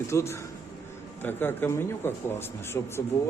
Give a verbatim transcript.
І тут така каменюка класна, щоб це було.